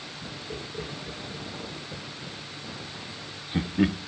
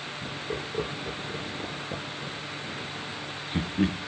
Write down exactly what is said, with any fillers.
(no speech)